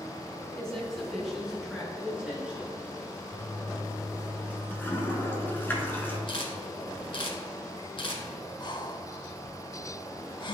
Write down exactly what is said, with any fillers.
His exhibitions attracted attention.